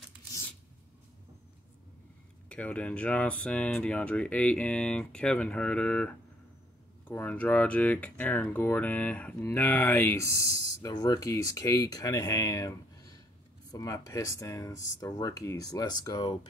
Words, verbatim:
Keldon Johnson, DeAndre Ayton, Kevin Huerter, Goran Dragic, Aaron Gordon. Nice. The rookies, Cade Cunningham for my Pistons. The rookies. Let's go.